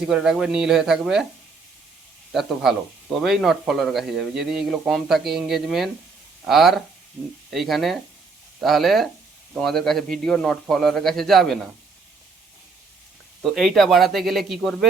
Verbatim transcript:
করে রাখবে, নীল হয়ে থাকবে তত ভালো, তবেই নট ফলোয়ার কাছে যাবে। যদি এগুলো কম থাকে এঙ্গেজমেন্ট আর এইখানে, তাহলে তোমাদের কাছে ভিডিও নট ফলোয়ারের কাছে যাবে না। তো এইটা বাড়াতে গেলে কি করবে,